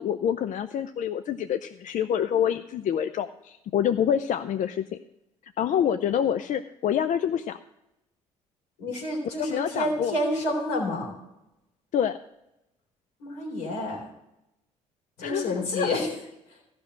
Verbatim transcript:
我我可能要先处理我自己的情绪，或者说我以自己为重，我就不会想那个事情。然后我觉得我是我压根就不想。你是就是天天生的吗？对。妈耶，真神奇。